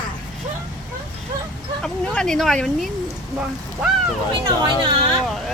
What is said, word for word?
เอามึงนึกว่านิดหน่อยมันนิ่มบ่ว้าวไม่น้อยนะ